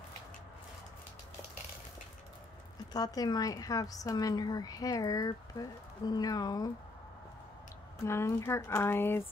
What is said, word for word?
I thought they might have some in her hair, but no. Not in her eyes.